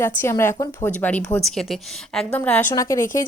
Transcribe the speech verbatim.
যাচ্ছি আমরা এখন ভোজবাড়ি ভোজ খেতে। একদম রায়াসোনাকে রেখেই